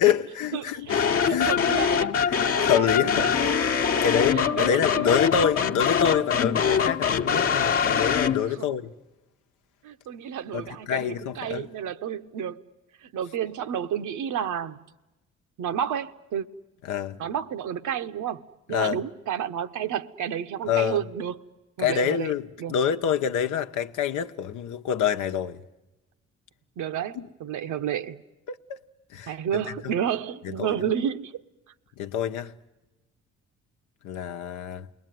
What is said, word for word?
Hợp lý. Cái đấy cái đấy là đối với tôi đối với tôi và đối với người khác đâu. Đối với đối với tôi Tôi nghĩ là đối Hơi với hai cái cay đấy chứ cũng không phải cay ớt. nên là tôi được. Đầu tiên trong đầu tôi nghĩ là nói móc ấy, từ Ờ, nói móc thì mọi người mới cay, đúng không? Nhưng mà ờ, đúng, cái bạn nói cay thật, cái đấy khéo còn cay ờ, hơn, được, hợp cái lệ, đấy hợp lệ, được, đối với tôi cái đấy là cái cay nhất của những cuộc đời này rồi. được đấy, hợp lệ, hợp lệ, hài Tiếp hước, đến tôi, được, đến tôi hợp nhá, lý. đến tôi nhá, là